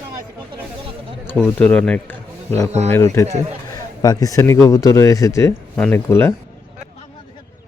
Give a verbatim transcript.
কবুতর অনেক রকমের উঠেছে, পাকিস্তানি কবুতরও এসেছে অনেকগুলা।